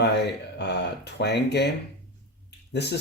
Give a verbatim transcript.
my uh, twang game. This is